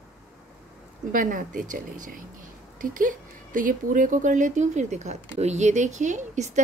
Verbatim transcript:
बनाते चले जाएंगे। ठीक है, तो ये पूरे को कर लेती हूँ फिर दिखाती हूँ। तो ये देखिए इस तरह